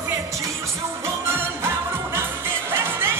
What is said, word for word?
Get you so woman, power on up, get that